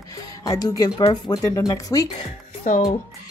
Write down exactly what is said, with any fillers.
I do give birth within the next week, so